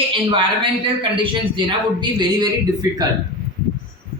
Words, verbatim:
environmental conditions देना would be very very difficult.